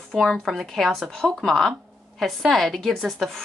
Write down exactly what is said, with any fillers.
formed from the chaos of Chokmah, has said, gives us the